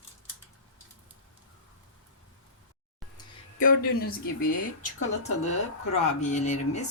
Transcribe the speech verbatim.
Gördüğünüz gibi çikolatalı kurabiyelerimiz